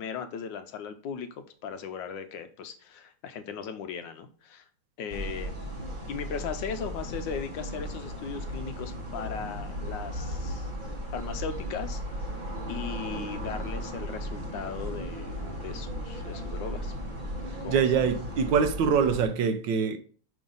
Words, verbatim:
primero antes de lanzarla al público, pues, para asegurar de que pues, la gente no se muriera, ¿no? Eh, y mi empresa hace eso, hace, se dedica a hacer esos estudios clínicos para las farmacéuticas y darles el resultado de, de, sus, de sus drogas. Ya, ya, ¿y cuál es tu rol? O sea, que, que